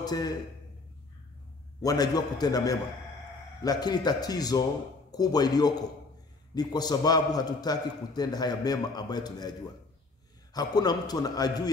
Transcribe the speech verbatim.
wote wanajua kutenda mema, lakini tatizo kubwa iliyoko ni kwa sababu hatutaki kutenda haya mema ambayo tunayajua. Hakuna mtu anajua